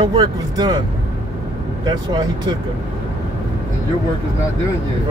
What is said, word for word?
Her work was done. That's why he took her. And your work is not done yet.